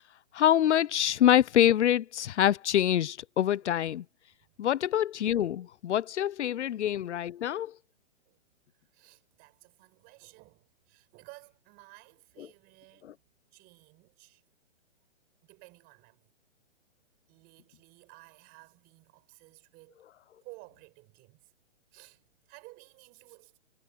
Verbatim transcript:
How much my favorites have changed over time. What about you? What's your favorite game right now? That's a fun question because my favorite change depending on my mood. Lately, I have been obsessed with cooperative games. Have you been into